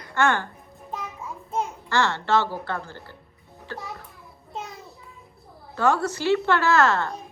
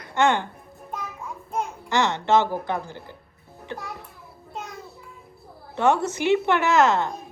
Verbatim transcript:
ஆ ஆ talk உட்காந்துருக்கு. Talk ஸ்லீப்பாடா?